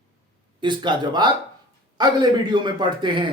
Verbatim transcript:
इसका जवाब अगले वीडियो में पढ़ते हैं।